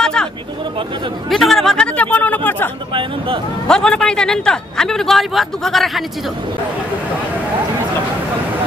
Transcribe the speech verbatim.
भित्र गएर भर्खा त त्यो बनाउनु पर्छ फर्काउनु पाइँदैन नि त हामी पनि गरिब दुःख गरेर खाने चिज हो